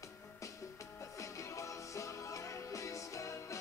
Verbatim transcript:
I think you are somewhere, please stand